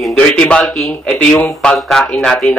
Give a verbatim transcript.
Yung dirty bulking, ito yung pagkain natin